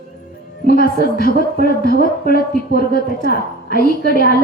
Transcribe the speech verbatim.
मग असंच धावत पळत धावत पळत ती पोरग त्याच्या आईकडे आलं.